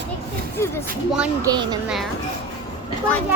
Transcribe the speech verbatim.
Let's do this one game in there. One